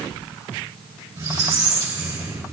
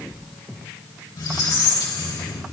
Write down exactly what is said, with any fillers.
(no speech)